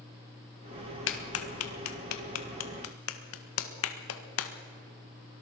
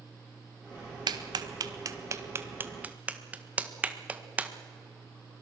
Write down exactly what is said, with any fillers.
(no speech)